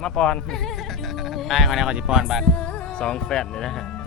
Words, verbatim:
มาปอนไปคนนี้เขาจะปอนบัตรสองแฟนเลยนะฮะ